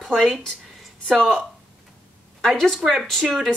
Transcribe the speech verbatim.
plate. So I just grabbed two to